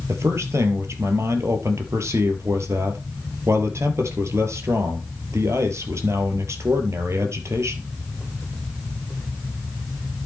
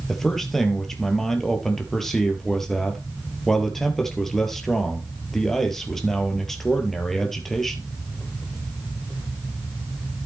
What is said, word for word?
The first thing which my mind opened to perceive was that, while the tempest was less strong, the ice was now in extraordinary agitation.